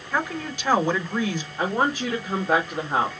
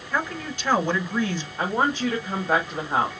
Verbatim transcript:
How can you tell when it breathes? I want you to come back to the house.